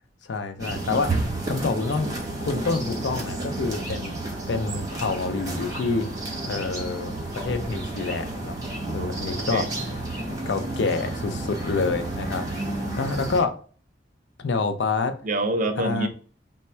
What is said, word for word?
ใช่ใช่แต่ว่าคำตอบคุณต้นคุณต้นถูกต้องก็คือเป็นเป็นเผ่าออริอยู่ที่เอ่อประเทศนิวซีแลนด์หรือนี่ก็เก่าแก่สุดๆเลยนะครับแล้วก็เดี๋ยวบาสเดี๋ยวเราตอนนี้